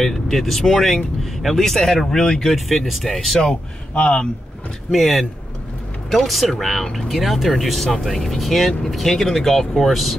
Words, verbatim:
I did this morning. At least I had a really good fitness day. So, um, man, don't sit around. Get out there and do something. If you can't, if you can't get on the golf course,